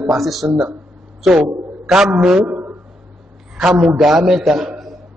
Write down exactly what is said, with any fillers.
pasti sunnah. So, kamu, kamu gamit